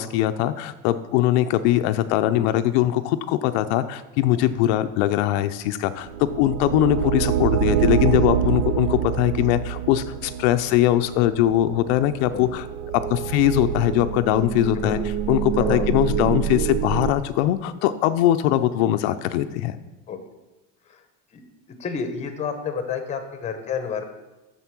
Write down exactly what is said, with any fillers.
किया था, तब उन्होंने कभी ऐसा ताना नहीं मारा क्योंकि उनको खुद को पता था कि मुझे बुरा लग रहा है इस चीज़ का। तब उन तब उन्होंने पूरी सपोर्ट दी थी। लेकिन जब आप उनको उनको पता है कि मैं उस स्ट्रेस से या उस अ, जो वो होता है ना कि आपको आपका फ़ेज़ होता है, जो आपका डाउन फ़ेज़ होता है, उनको पता है कि मैं उस डाउन फ़ेज़ से बाहर आ चुका हूँ, तो अब वो थोड़ा बहुत वो मज़ाक कर लेते हैं। ओके। चलिए, ये तो आपने बताया कि आपके घर के एनवायरनमेंट